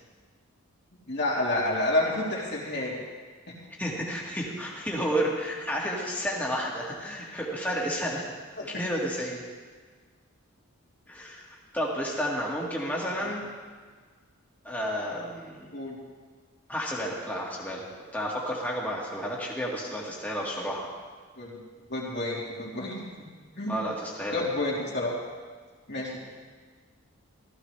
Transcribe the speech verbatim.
لا لا لا لا، المفروض تحسبها لي. يور، عارف سنة واحدة، فرق سنة. اتنين وتسعين. طب استنى، ممكن مثلا آم، قول. هحسبها لك، لا هحسبها لك، كنت هفكر في حاجة ما هحسبها لكش بيها، بس لا تستاهلها بصراحة. جود بوينت، جود بوينت. اه لا تستاهلها. جود بوينت بصراحة. ماشي.